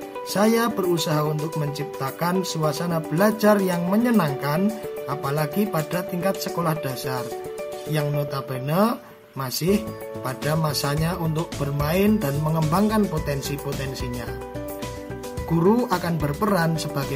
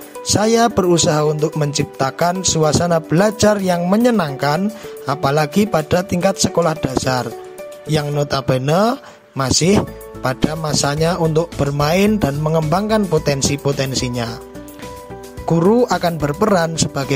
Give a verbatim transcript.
Saya berusaha untuk menciptakan suasana belajar yang menyenangkan, apalagi pada tingkat sekolah dasar, yang notabene masih pada masanya untuk bermain dan mengembangkan potensi-potensinya. Guru akan berperan sebagai